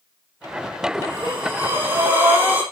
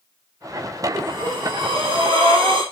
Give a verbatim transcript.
(no speech)